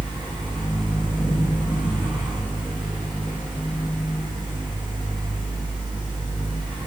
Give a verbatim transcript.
(no speech)